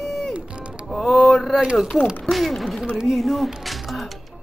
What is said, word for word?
¡Oh, rayos! ¡Pum! ¡Pim! ¡Puta madre bien, no!